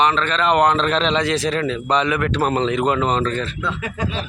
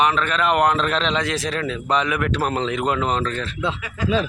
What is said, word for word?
owner గారు ఆ owner గారు ఎలా చేశారండి బాల్లో పెట్టి మమ్మల్ని ఇరుగోండి ఓనర్ గారు